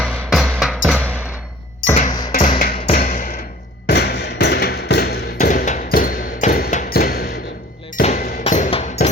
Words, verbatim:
(no speech)